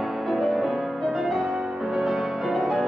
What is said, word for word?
(no speech)